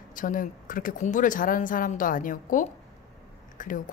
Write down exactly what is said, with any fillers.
저는 그렇게 공부를 잘하는 사람도 아니었고, 그리고